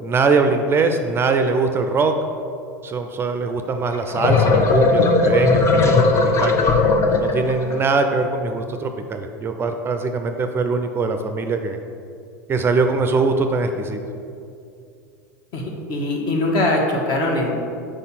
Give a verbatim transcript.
Nadie habla inglés, nadie le gusta el rock, so- solo les gusta más la salsa, la cumbia, la merengue, la música tropical. No tienen nada que ver con mis gustos tropicales. Yo ba- básicamente fui el único de la familia que, que salió con esos gustos tan exquisitos. ¿Y y nunca chocaron en